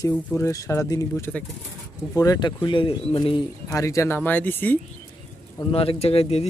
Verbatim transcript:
যে উপরে সারাদিনই বসে থাকে, উপরেটা খুলে মানে হাড়িটা নামায় দিছি, অন্য আরেক জায়গায় দিয়ে দিছি।